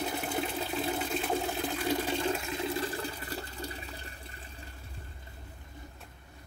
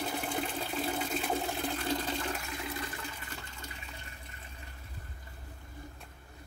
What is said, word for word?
(no speech)